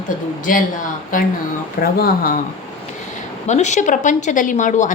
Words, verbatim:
ಜಲ, ಕಣ, ಪ್ರವಾಹ. ಮನುಷ್ಯ ಪ್ರಪಂಚದಲ್ಲಿ ಮಾಡುವ